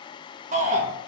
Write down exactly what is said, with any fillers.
Ah!